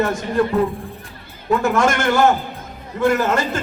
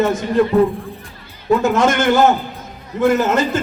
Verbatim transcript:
Singapore போன்ற நாடுகளெல்லாம் இவர்களை அழைத்து